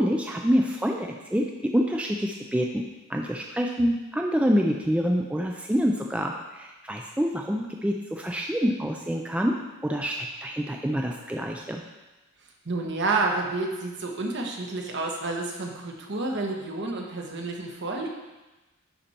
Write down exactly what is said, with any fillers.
Neulich haben mir Freunde erzählt, wie unterschiedlich sie beten. Manche sprechen, andere meditieren oder singen sogar. Weißt du, warum Gebet so verschieden aussehen kann? Oder steckt dahinter immer das Gleiche? Nun ja, Gebet sieht so unterschiedlich aus, weil es von Kultur, Religion und persönlichen Vorlieben